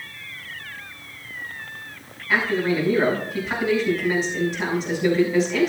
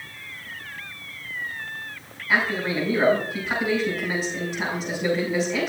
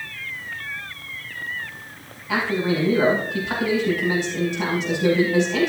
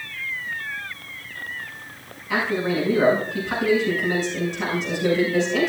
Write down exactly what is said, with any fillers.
After the reign of Nero, the population commenced in towns as noted as Antioch.